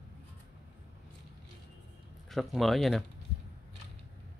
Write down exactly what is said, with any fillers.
Rất mới vậy nè.